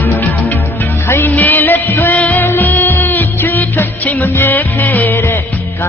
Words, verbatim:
ခိုင်နေလက်သွဲလေးချွေးထွက်ချိန်မမြဲခဲ့တဲ့က